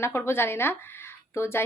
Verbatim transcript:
রান্না করবো জানি না। তো যাই